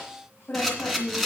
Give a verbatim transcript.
Por essa